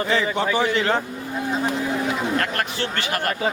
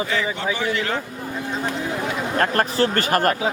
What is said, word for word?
এক লাখ চব্বিশ হাজার।